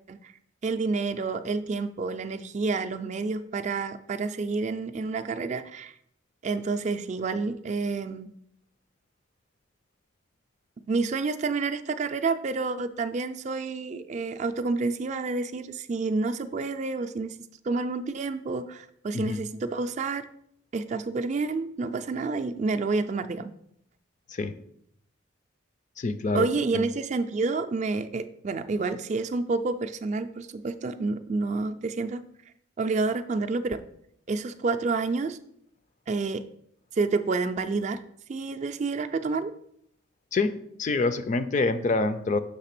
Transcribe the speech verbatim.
el dinero, el tiempo, la energía, los medios para, para seguir en, en una carrera. Entonces, igual, eh, mi sueño es terminar esta carrera, pero también soy eh, autocomprensiva de decir si no se puede o si necesito tomarme un tiempo o si Ujú. necesito pausar, está súper bien, no pasa nada y me lo voy a tomar, digamos. Sí, sí, claro. Oye, y en ese sentido, me, eh, bueno, igual si es un poco personal, por supuesto, no, no te sientas obligado a responderlo, pero esos cuatro años eh, se te pueden validar si decidieras retomarlo. Sí, sí, básicamente entra dentro